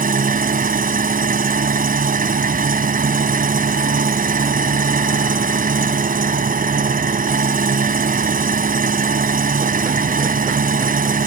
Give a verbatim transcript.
(no speech)